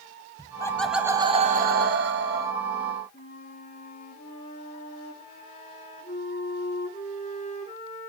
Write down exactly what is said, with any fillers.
(no speech)